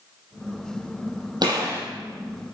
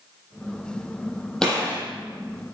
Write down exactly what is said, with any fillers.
(no speech)